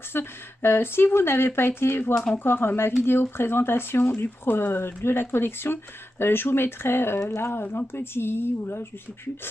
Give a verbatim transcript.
Euh, si vous n'avez pas été voir encore euh, ma vidéo présentation du pro, euh, de la collection, euh, je vous mettrai euh, là dans le petit i ou là je sais plus